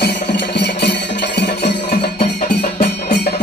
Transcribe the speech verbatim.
(no speech)